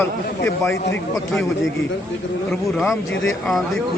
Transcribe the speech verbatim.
ਇਹ ਬਾਈ ਤਰੀਕ ਪੱਕੀ ਹੋ ਜਾਏਗੀ। ਪ੍ਰਭੂ ਰਾਮ ਜੀ ਦੇ ਆਉਣ ਦੀ